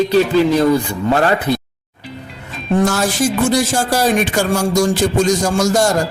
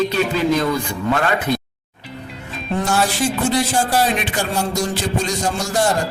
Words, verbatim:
KP news Marathi. Nashik गुन्हे शाखा unit क्रमांक दोन चे पोलीस अंमलदार